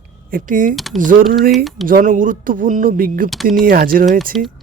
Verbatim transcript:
একটি জরুরি জনগুরুত্বপূর্ণ বিজ্ঞপ্তি নিয়ে হাজির হয়েছি।